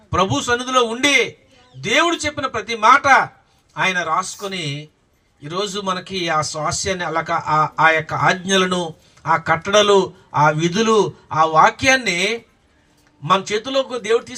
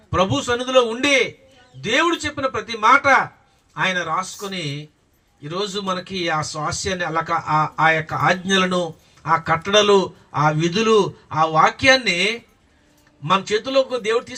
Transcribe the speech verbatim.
ప్రభు సన్నిధిలో ఉండి దేవుడు చెప్పిన ప్రతి మాట ఆయన రాసుకొని ఈరోజు మనకి ఆ స్వాస్యాన్ని అలాగ ఆ యొక్క ఆజ్ఞలను, ఆ కట్టడలు, ఆ విధులు, ఆ వాక్యాన్ని మన చేతుల్లోకి దేవుడు